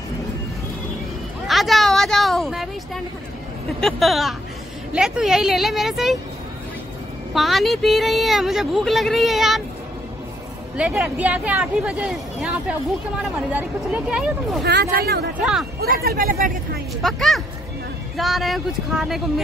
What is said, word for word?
आ जाओ आ जाओ। मैं भी स्टैंड ले तू यही ले ले मेरे से ही। पानी पी रही है, मुझे भूख लग रही है यार। लेके रख दिया थे आठ ही बजे यहाँ पे, भूख के मारे मरी जा रही। कुछ लेके आई हो तुम लोग? हाँ चल ना उधर, उधर चल पहले बैठ के खाएंगे। पक्का जा रहे हैं, कुछ खाने को